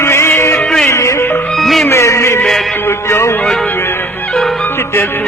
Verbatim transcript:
တွေ့တွေ့ရင်မိမဲမိမဲသူပြောဝတ်တွေ့ဖြစ်တဲ့